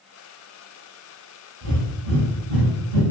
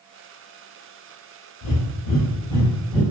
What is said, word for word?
(no speech)